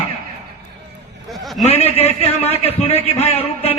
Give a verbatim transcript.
मैंने जैसे हम आके सुने कि भाई अरूप